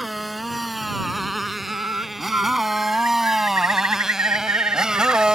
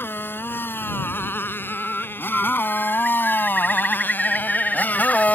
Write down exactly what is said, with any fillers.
(no speech)